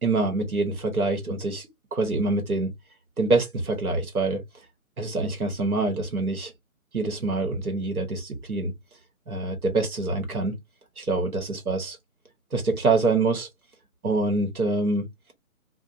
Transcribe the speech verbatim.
immer mit jedem vergleicht und sich quasi immer mit den den Besten vergleicht, weil es ist eigentlich ganz normal, dass man nicht jedes Mal und in jeder Disziplin, äh, der Beste sein kann. Ich glaube, das ist was, das dir klar sein muss und, ähm